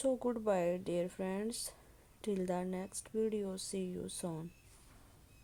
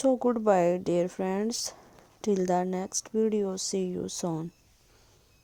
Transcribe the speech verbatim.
So goodbye dear friends, till the next video, see you soon.